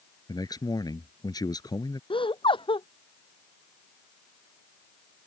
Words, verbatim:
The next morning, when she was combing the